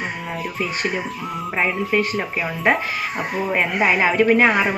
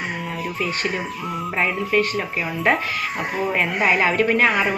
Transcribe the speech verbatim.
ഒരു ഫേഷ്യലും ബ്രൈഡൽ ഫേഷ്യലൊക്കെ ഉണ്ട്. അപ്പോൾ എന്തായാലും അവർ പിന്നെ ആറ്